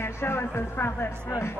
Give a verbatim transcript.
Show us those front lips really